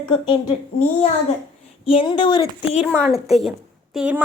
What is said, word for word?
என்று நீயாக எந்த ஒரு தீர்மானத்தையும் தீர்மானம்